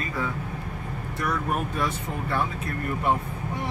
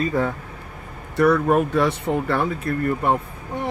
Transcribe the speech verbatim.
The third row does fold down to give you about